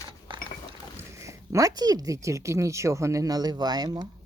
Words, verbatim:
Матільди тільки нічого не наливаємо.